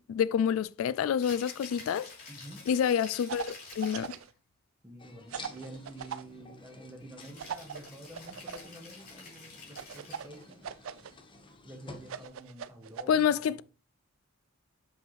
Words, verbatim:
de como los pétalos o esas cositas Ujú. y se veía súper linda. Y bueno, y en, y la- en Latinoamérica, ¿has viajado también por Latinoamérica y los, esos países? Ya que has viajado como a Pues Europa. más que